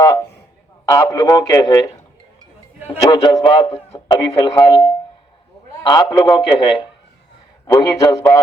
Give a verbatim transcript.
आप लोगों के है, जो जज्बात अभी फिलहाल आप लोगों के हैं वही जज्बात